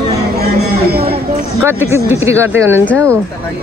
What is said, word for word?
कतिको बिक्री गर्दै हुनुहुन्छ हो?